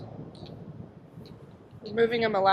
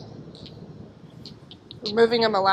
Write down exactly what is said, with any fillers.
Moving them along.